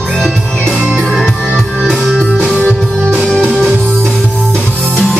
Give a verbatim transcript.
(no speech)